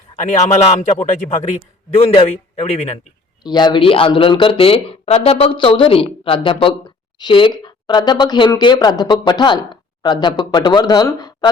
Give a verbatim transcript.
आणि आम्हाला आमच्या पोटाची भाकरी देऊन द्यावी एवढी विनंती। यावेळी आंदोलनकर्ते प्राध्यापक चौधरी, प्राध्यापक शेख, प्राध्यापक हेमके, प्राध्यापक पठाण, प्राध्यापक पटवर्धन,